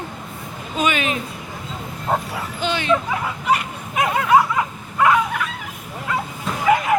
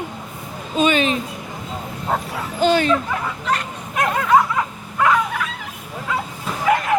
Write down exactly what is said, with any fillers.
Uy. Uy.